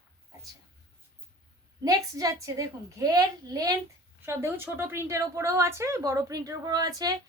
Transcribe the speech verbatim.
আচ্ছা নেক্সট যাচ্ছে, দেখুন ঘের লেন্থ সব দেখুন, ছোটো প্রিন্টের ওপরেও আছে, বড় প্রিন্টের ওপরেও আছে,